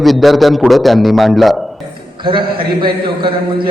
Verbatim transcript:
विद्यार्थ्यांपुढे त्यांनी मांडला. खरं हरिभाई देवकरां म्हणजे